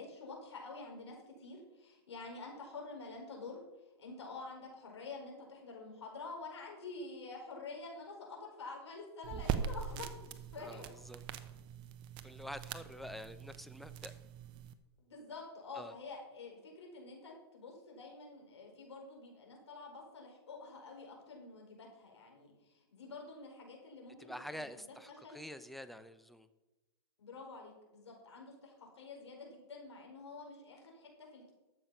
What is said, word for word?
مش واضحة أوي عند ناس كتير، يعني أنت حُر ما لن تضُر، أنت آه عندك حرية إن أنت تحضر المحاضرة، وأنا عندي حرية إن أنا أسقّطك في أعمال السنة لإن أنت ما آه حضرتش. بالضبط. كل واحد حُر بقى يعني بنفس المبدأ. بالضبط آه، آه. فهي آآ فكرة إن أنت تبُص دايمًا آآ في برضه بيبقى ناس طالعة باصة لحقوقها أوي أكتر من واجباتها، يعني دي برضه من الحاجات اللي ممكن بتبقى حاجة تبقى ده فشل. استحقاقية زيادة عن اللزوم. برافو عليك، بالضبط، عنده استحقاقية زيادة جدًا مع إن هو مش آخر حتّة في